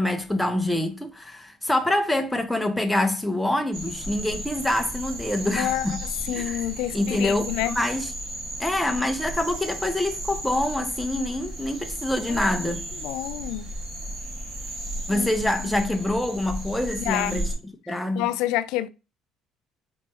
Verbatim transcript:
o médico dar um jeito, só pra ver, para quando eu pegasse o ônibus, ninguém pisasse no dedo, Ah, sim, tem esse perigo, entendeu? né? Mas, é, mas acabou que depois ele ficou bom, assim, e nem, nem precisou de nada. Que bom. Você já, já quebrou alguma coisa? Se Já. lembra de ter quebrado? Nossa, já que